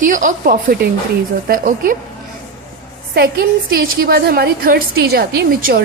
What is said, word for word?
है और profit increase होता है। ओके, सेकेंड स्टेज के बाद हमारी थर्ड स्टेज आती है मैच्योरिटी।